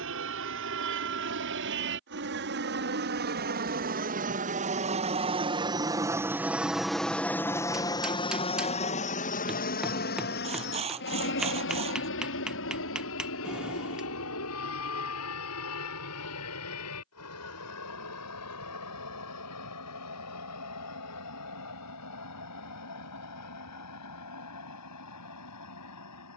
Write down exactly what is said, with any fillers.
(no speech)